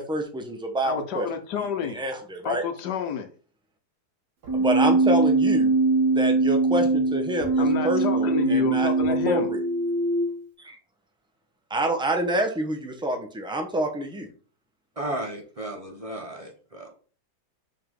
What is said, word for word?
first, which was a Bible I was talking question. to Tony. You answered it, right? Uncle Tony. But I'm telling you that your question to him is I'm not personal talking to you. and I'm not talking to appropriate. him. I don't. I didn't ask you who you was talking to. I'm talking to you. All right, fellas. All right, fellas.